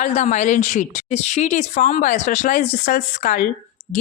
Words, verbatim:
called the myelin sheet. This sheet is formed by a specialized cells called